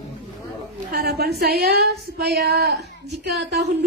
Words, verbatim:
Harapan saya supaya jika tahun